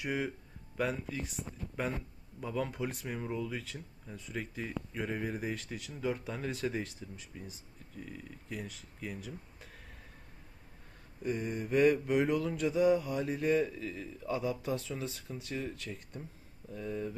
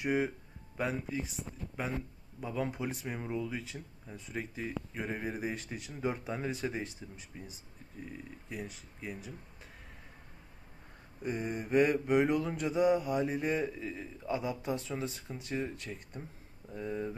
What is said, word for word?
Çünkü ben ilk ben babam polis memuru olduğu için, yani sürekli görev yeri değiştiği için dört tane lise değiştirmiş bir genç gencim. Ee, ve böyle olunca da haliyle e, adaptasyonda sıkıntı çektim. Ee,